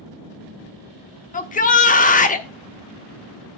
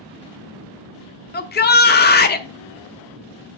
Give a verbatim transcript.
Oh, God!